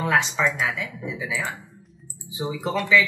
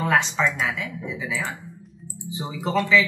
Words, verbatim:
Ang last part natin, ito na yun. So, i-compare